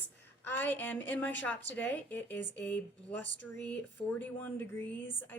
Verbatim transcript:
I am in my shop today. It is a blustery forty-one degrees, I